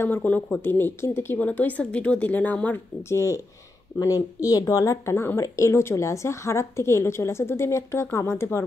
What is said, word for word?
আমার কোনো ক্ষতি নেই, কিন্তু কি বলো তো ওই সব ভিডিও দিলে না আমার যে মানে ইয়ে ডলারটা না আমার এলো চলে আসে, হারার থেকে এলো চলে আসে, যদি আমি এক টাকা কামাতে পারবো